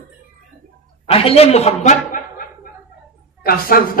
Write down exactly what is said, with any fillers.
अहले मोहब्बत का सजदा